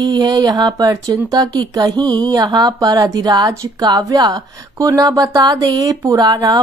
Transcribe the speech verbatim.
है यहाँ पर चिंता कि कहीं यहाँ पर अधिराज काव्या को न बता दे पुराना